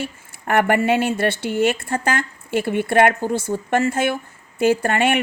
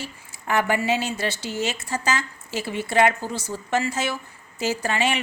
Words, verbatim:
આ બંનેની દ્રષ્ટિ એક થતાં એક વિકરાળ પુરુષ ઉત્પન્ન થયો. તે ત્રણેય